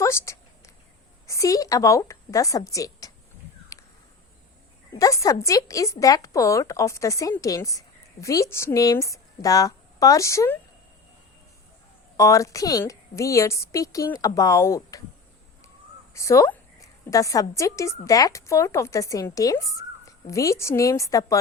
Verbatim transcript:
First, see about the subject. The subject is that part of the sentence which names the person or thing we are speaking about. So, the subject is that part of the sentence which names the person